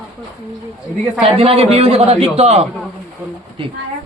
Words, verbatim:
চার দিন আগে বিয়ে হয়েছে, কথা ঠিক তো? ঠিক।